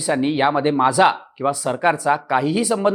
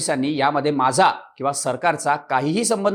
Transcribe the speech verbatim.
यामध्ये माझा किंवा सरकारचा काहीही संबंध